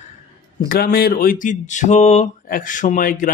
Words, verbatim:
গ্রামের ঐতিহ্য একসময় গ্রাম